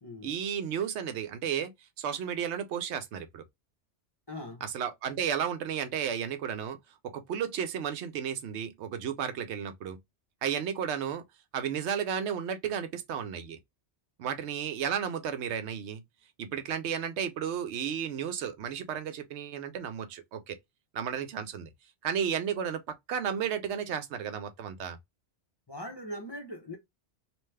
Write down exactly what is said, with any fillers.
హ్మ్. ఈ న్యూస్ అనేది అంటే సోషల్ మీడియాలోనే పోస్ట్ చేస్తున్నారిప్పుడు. ఆ! అసల అంటే ఎలా ఉంటున్నాయంటే అయన్నీ కూడాను, ఒక పులొచ్చేసి మనిషిని తినేసింది. ఒక జూ పార్క్‌లకెళ్ళినప్పుడు. అయన్నీ కూడాను అవి నిజాలుగానే ఉన్నట్టుగా అనిపిస్తా ఉన్నయి. వాటిని ఎలా నమ్ముతారు మీరనయ్యి? ఇప్పుడు ఇట్లాంటియనంటే ఇప్పుడు ఈ న్యూస్ మనిషి పరంగా చెప్పినయనంటే నమ్మొచ్చు. ఓకే. నమ్మడానికి ఛాన్స్ ఉంది. కానీ ఇయన్నీ కూడాను పక్కా నమ్మేటట్టుగానే చేస్తున్నారు గదా! మొత్తం అంతా. వాళ్ళు నమ్మేటు ని